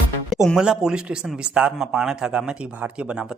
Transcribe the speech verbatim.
Umalla police station વિસ્તારમાં પાણેથા ગામેથી ભારતીય બનાવટ